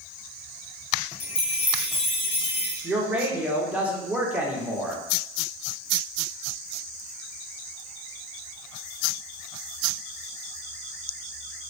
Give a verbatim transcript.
Your radio doesn't work anymore.